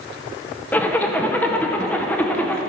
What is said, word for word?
(no speech)